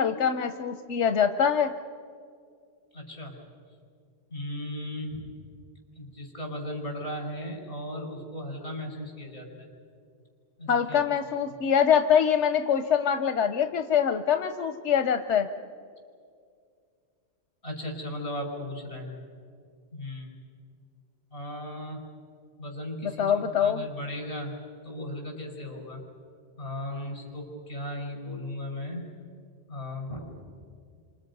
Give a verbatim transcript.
हल्का महसूस किया जाता है? अच्छा। उम्म, जिसका वज़न बढ़ रहा है और उसको हल्का महसूस किया जाता है। ऐसा क्या हल्का हो सकता महसूस है? किया जाता है, ये मैंने क्वेश्चन मार्क लगा दिया कि उसे हल्का महसूस किया जाता है। अच्छा, अच्छा मतलब आप पूछ रहे हैं। हुँ। अ, वज़न किसी बताओ, चीज़ का बताओ। अगर बढ़ेगा तो वो हल्का कैसे होगा? अ, इसको क्या ही बोलूँगा मैं? अ